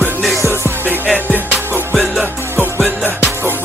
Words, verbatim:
Real niggas, they acting gorilla, gorilla, gorilla.